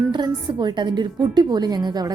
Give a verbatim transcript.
entrance പോയിട്ട് അതിൻ്റെ ഒരു പൊട്ടി പോലും ഞങ്ങൾക്ക് അവിടെ